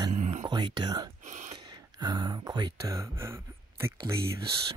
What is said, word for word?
and quite uh, uh, quite uh, uh, thick leaves.